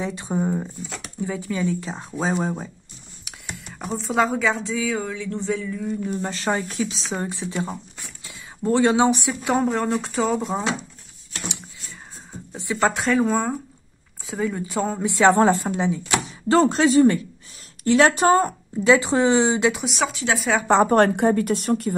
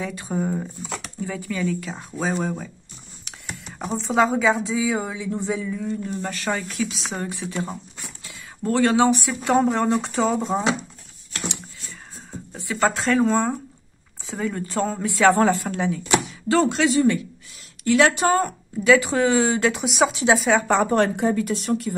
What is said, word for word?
être, euh, il va être mis à l'écart. Ouais, ouais, ouais. Alors, il faudra regarder euh, les nouvelles lunes, machin, éclipses, euh, et cetera. Bon, il y en a en septembre et en octobre. Hein. C'est pas très loin. Vous savez, le temps, mais c'est avant la fin de l'année. Donc, résumé. Il attend d'être euh, d'être sorti d'affaire par rapport à une cohabitation qui va